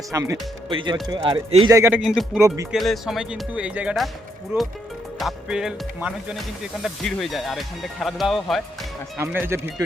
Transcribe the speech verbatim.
সামনে ওই যে আর এই জায়গাটা কিন্তু পুরো বিকেলের সময় কিন্তু এই জায়গাটা পুরো কাপেল মানুষজনে কিন্তু এখানটা ভিড় হয়ে যায় আর এখানটা খেলাধুলাও হয় আর সামনে যে ভিক্টোরিয়া